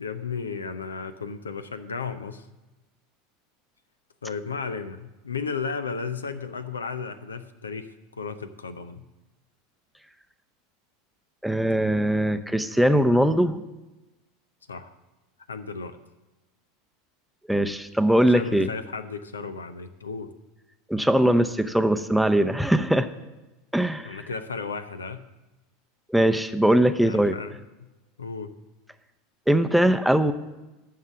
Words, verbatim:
يا ابني انا كنت بشجعهم اصلا. طيب ما علينا، مين اللاعب الذي سجل اكبر عدد اهداف في تاريخ كرة القدم؟ آه كريستيانو رونالدو. صح لحد دلوقتي. ماشي، طب بقول لك عشان ايه. خايف حد يكسره بعدين قول. ان شاء الله ميسي يكسره، بس ما علينا. انا كده فرق واحد ها. ماشي، بقول لك ايه طيب. اسأل. قول. امتى او